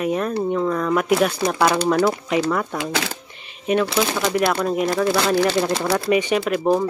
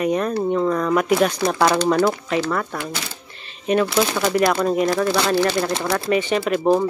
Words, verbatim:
Ayan, yung uh, matigas na parang manok kay Matang. And of course, nakabili ako ng ganito. Diba kanina pinakita ko lahat. May siyempre bombe.